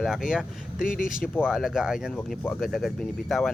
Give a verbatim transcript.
lalaki ha. three days nyo po aalagaan yan, huwag nyo po agad-agad binibitawan.